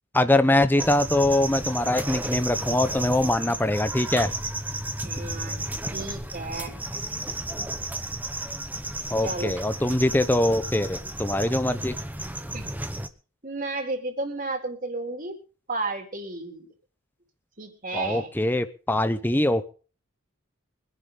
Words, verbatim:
अगर मैं जीता तो मैं तुम्हारा एक निकनेम रखूंगा और तुम्हें वो मानना पड़ेगा, ठीक है? हाँ ठीक है। ओके, चलो। और तुम जीते तो फिर तुम्हारी जो मर्जी। मैं जीती तो मैं तुमसे लूंगी पार्टी। ठीक है। Okay, party.